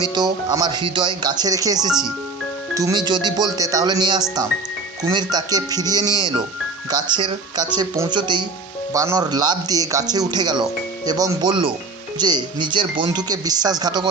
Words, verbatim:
আমি তো আমার হৃদয় গাছে রেখে এসেছি, তুমি যদি বলতে তাহলে নিয়ে আসতাম। কুমির তাকে ফিরিয়ে নিয়ে এলো। গাছের কাছে পৌঁছতেই বানর লাফ দিয়ে গাছে উঠে গেল এবং বলল যে নিজের বন্ধুকে বিশ্বাসঘাতকতা